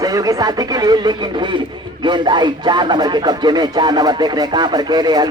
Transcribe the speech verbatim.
सहयोगी साथी के लिए, लेकिन फिर गेंद आई चार नंबर के कब्जे में। चार नंबर देख रहे हैं कहां पर खेल रहे